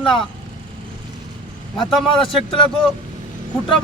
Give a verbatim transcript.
మతమత శక్తులకు కుట్ర